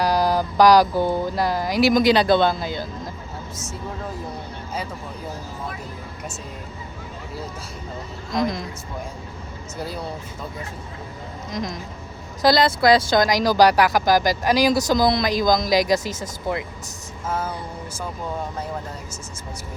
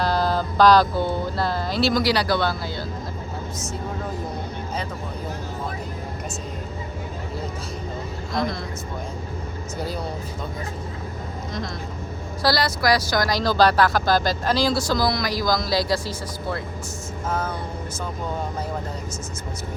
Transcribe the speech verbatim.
uh, bago na hindi mo ginagawa ngayon? Um, siguro yung, eto po, yung modeling. Kasi really don't know how mm-hmm. it works po. And siguro yung photography. Mm-hmm. So last question, I know bata ka pa, but ano yung gusto mong maiwang legacy sa sports? Um, gusto ko po maiwan na legacy sa sports ko.